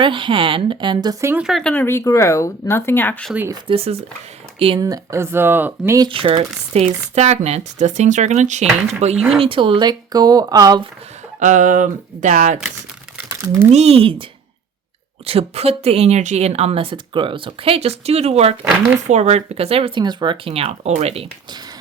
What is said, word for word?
at hand, and the things are going to regrow. Nothing actually, if this is in the nature, stays stagnant. The things are going to change, but you need to let go of um, that need to put the energy in unless it grows. Okay, just do the work and move forward, because everything is working out already.